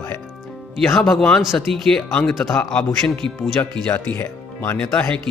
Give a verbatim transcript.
है। यहाँ भगवान सती के अंग तथा आभूषण की पूजा की जाती है। मान्यता है कि